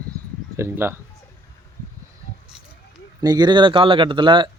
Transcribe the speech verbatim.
சரிங்களா? இன்றைக்கி இருக்கிற காலகட்டத்தில்